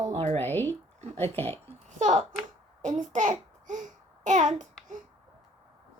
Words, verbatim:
All right. Okay. So instead, and